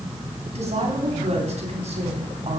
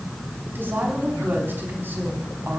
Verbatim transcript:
Desirable words to consume are